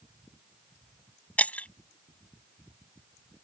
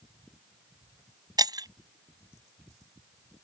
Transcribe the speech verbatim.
(no speech)